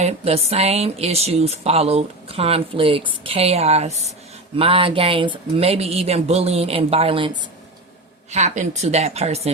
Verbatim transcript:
The same issues followed: conflicts, chaos, mind games, maybe even bullying and violence happened to that person